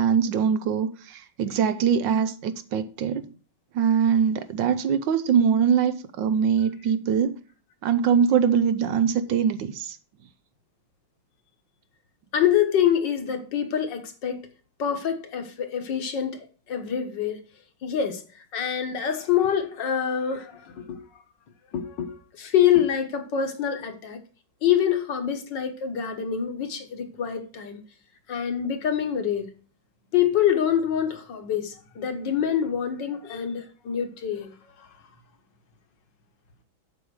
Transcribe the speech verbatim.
plans don't go exactly as expected. And that's because the modern life uh, made people uncomfortable with the uncertainties. Another thing is that people expect perfect, eff- efficient everywhere. Yes, and a small uh, feel like a personal attack. Even hobbies like gardening, which require time, and becoming rare. People don't want hobbies that demand wanting and nutrient.